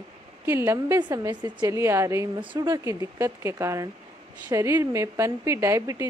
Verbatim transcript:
कि लंबे समय से चली आ रही मसूड़ों की दिक्कत के कारण शरीर में पनपी डायबिटीज